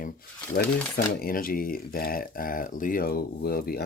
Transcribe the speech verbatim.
What is some energy that uh, Leo will be up